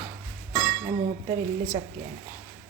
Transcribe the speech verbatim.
മൂത്ത വലിയ ചക്കയാണ്.